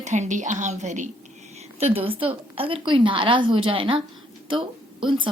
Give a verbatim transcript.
ठंडी आह भरी। तो दोस्तों, अगर कोई नाराज हो जाए ना तो उन सब